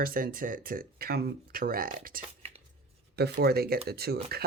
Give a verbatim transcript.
person to, to come correct before they get the Two of Cups.